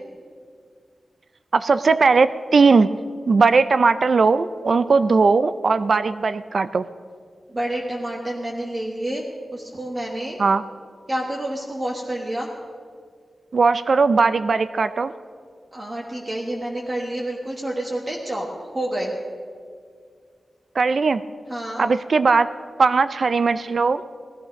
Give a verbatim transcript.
अब सबसे पहले तीन बड़े टमाटर लो, उनको धो और बारीक बारीक काटो। बड़े टमाटर मैंने ले लिए, उसको मैंने हाँ क्या करूँ अब, इसको वॉश कर लिया। वॉश करो, बारीक बारीक काटो। हाँ ठीक है, ये मैंने कर लिए बिल्कुल छोटे छोटे चॉप हो गए। कर लिए। हाँ। अब इसके बाद पांच हरी मिर्च लो।